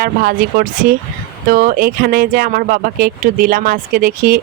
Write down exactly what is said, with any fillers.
আর ভাজি করছি। তো এখানে যে আমার বাবাকে একটু দিলাম, আজকে দেখি